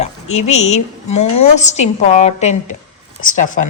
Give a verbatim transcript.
ఇవి most important stuff అన్నమాట.